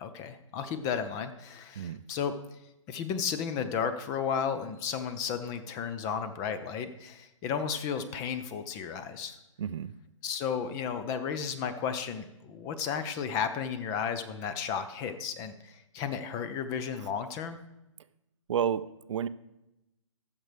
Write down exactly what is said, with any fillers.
Okay, I'll keep that in mind. Mm. So, if you've been sitting in the dark for a while and someone suddenly turns on a bright light, it almost feels painful to your eyes. Hmm. So, you know, that raises my question, what's actually happening in your eyes when that shock hits? And can it hurt your vision long term? Well, when